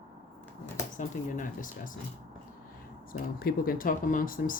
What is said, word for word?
Something you're not discussing. So people can talk amongst themselves.